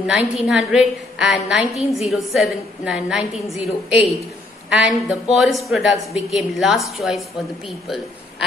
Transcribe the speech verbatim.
nineteen hundred and nineteen oh seven and nineteen oh eight, and the forest products became last choice for the people.